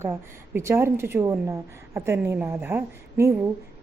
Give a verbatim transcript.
విచారించుచూ ఉన్న అతన్ని, నాథ, నీవు